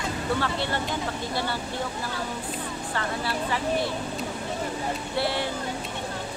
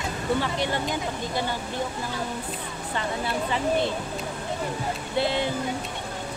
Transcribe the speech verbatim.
Lumaki lang yan pag di ka nag-day off ng, sa, ng Sunday. Then,